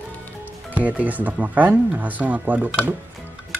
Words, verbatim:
Oke, tiga sendok makan, langsung aku aduk-aduk.